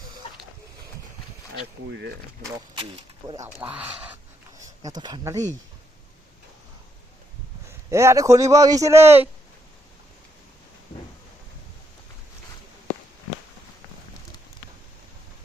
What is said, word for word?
আর কই রে রক্তি ওরে আল্লাহ এত ঠান্ডা রে এ আরে খনি পাওয়া গেছে রে